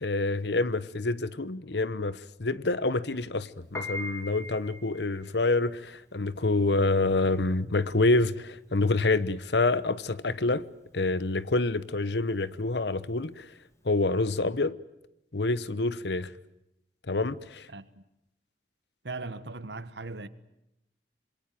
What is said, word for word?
آه، يا اما في زيت زيتون يا اما في زبده، او ما تقليش اصلا. مثلا لو انت عندكم الفراير، عندكم مايكرويف، عندكم الحاجات دي. فابسط اكله آه، اللي كل بتوع الجيم بياكلوها على طول هو رز ابيض وصدور فراخ. تمام. فعلا اتفق معاك في حاجه زي